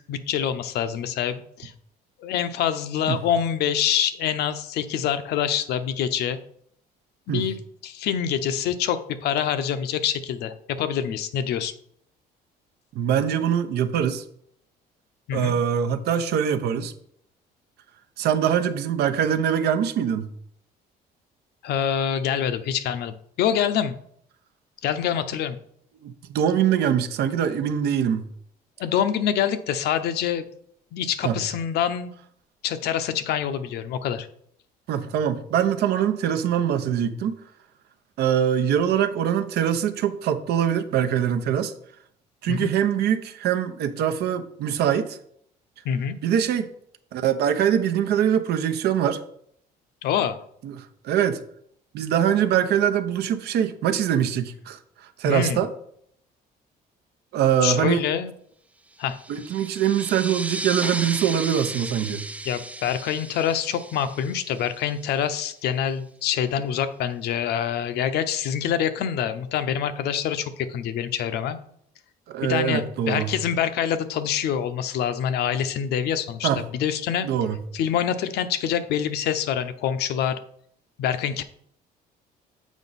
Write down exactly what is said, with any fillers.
bütçeli olması lazım. Mesela en Hı fazla hı. on beş, en az sekiz arkadaşla bir gece, Hı hı. bir film gecesi, çok bir para harcamayacak şekilde yapabilir miyiz? Ne diyorsun? Bence bunu yaparız. Hı Ee, hı. Hatta şöyle yaparız. Sen daha önce bizim Berkayların eve gelmiş miydin? Ha, gelmedim, hiç gelmedim. Yo, geldim. Geldim geldim, hatırlıyorum. Doğum gününe gelmiştik sanki de emin değilim. E, Doğum gününe geldik de sadece iç Ha. kapısından ç- terasa çıkan yolu biliyorum, o kadar. Ha, tamam. Ben de tam oranın terasından bahsedecektim. Ee, yer olarak oranın terası çok tatlı olabilir. Berkayların teras. Hı hı. Çünkü hem büyük hem etrafı müsait. Hı hı. Bir de şey, e, Berkay'da bildiğim kadarıyla projeksiyon var. Oo. Evet. Biz daha önce Berkaylar'da buluşup şey maç izlemiştik Hmm. terasta. Ee, Hani Şöyle. Ha. etkinlik için en müsait olabilecek yerlerden birisi olabilir aslında sanki. Ya Berkay'ın teras çok makulmüş de Berkay'ın teras genel şeyden uzak bence. Ee, ya gerçi sizinkiler yakın da muhtemelen benim arkadaşlara çok yakın değil, benim çevreme. Ee, Bir de hani Evet, doğru. herkesin Berkay'la da tanışıyor olması lazım. Hani ailesinin devi ya sonuçta. Ha, Bir de üstüne doğru. film oynatırken çıkacak belli bir ses var. Hani komşular, Berkay'ın